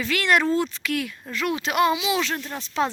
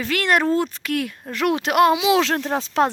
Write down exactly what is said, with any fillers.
Winer łódzki, żółty. O, murzyn teraz padł.